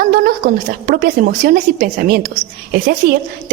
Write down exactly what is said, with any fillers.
con nuestras propias emociones y pensamientos, es decir,